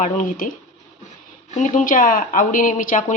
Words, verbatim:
काढून घेते। तुम्ही तुमच्या आवडीने मी चाकू